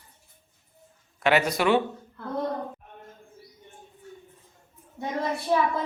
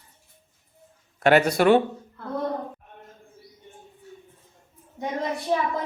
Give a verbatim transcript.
करायचं सुरू? दरवर्षी आपण